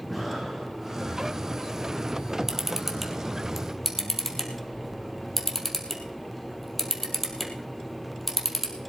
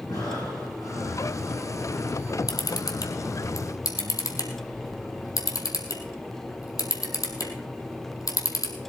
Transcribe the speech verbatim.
(no speech)